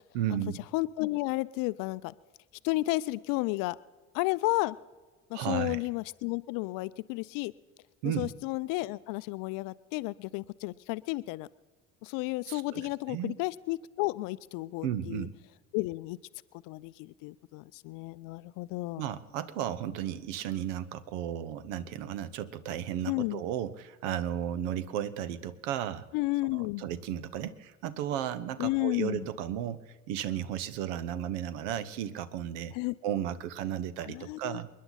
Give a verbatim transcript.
あと、じゃ、うん。ほんとにあれというか、なんか、人に対する興味があれば、ま、そはい。うに、ま、質問ってのも湧いてくるし、ま、その質うん。問で、あ、話が盛り上がって、が逆にこっちが聞かれてみたいな、そういう総合そうです的なところを繰りね。返していくと、ま、意気投合うんっていううん。レベルに行き着くことができるということなんですね。なるほど。まあ、あとはほんとに一緒になんかこう、なんていうのかな、ちょっと大変なことうん。を、あの、乗り越えたりとか、うんその、うんうん。トレッキングとかね。あとは、なんうかこう夜とーん。かも一緒に星空眺めながら火囲んで音楽奏でたりとか